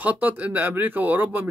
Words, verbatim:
خطط ان امريكا واوروبا